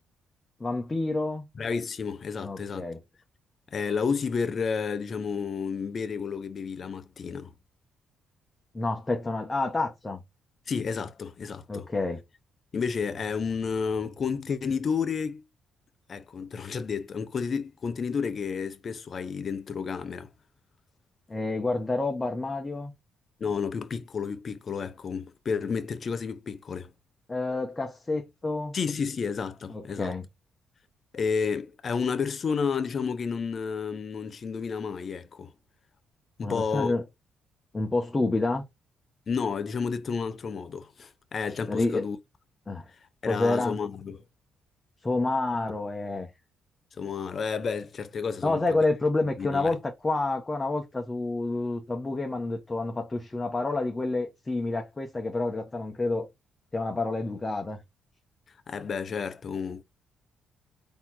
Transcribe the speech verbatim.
Vampiro? Bravissimo, esatto, Ok. esatto. Eh, la usi per, eh, diciamo, bere quello che bevi la mattina. No, aspetta una... Ah, tazza. Sì, esatto, Ok. esatto. Invece è un eh, contenitore, ecco, te l'ho già detto, è un conte- contenitore che spesso hai dentro camera. Eh, guardaroba, armadio? No, no, più piccolo, più piccolo, ecco, per metterci cose più piccole. Eh, cassetto? Sì, sì, sì, esatto, Ok. esatto. E è una persona, diciamo, che non, eh, non ci indovina mai, ecco. Un Una persona po'... che- un po' stupida? No, diciamo detto in un altro modo. È il tempo Ri- scaduto. eh, Era cos'era? somaro. Somaro. eh. Somaro. Eh beh, certe cose sono No, un sai po' qual è il difficili problema? È da che una indovinare. volta qua, qua una volta su Tabù Game hanno detto, hanno fatto uscire una parola di quelle simili a questa, che però in realtà non credo sia una parola educata. Eh beh, certo, comunque.